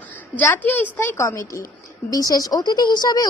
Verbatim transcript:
জাতীয় স্থায়ী কমিটি বিশেষ অতিথি হিসাবে